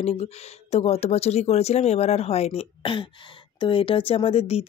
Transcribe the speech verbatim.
তো গত বছরই করেছিলাম, এবার আর হয়নি। তো এটা হচ্ছে আমাদের দ্বিতীয়